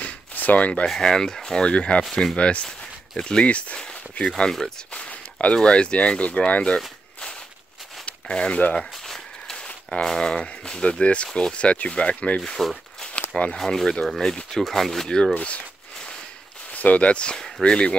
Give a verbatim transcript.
sewing by hand, or you have to invest at least a few hundreds. Otherwise, the angle grinder and uh, uh, the disc will set you back maybe for one hundred or maybe two hundred euros. So that's really one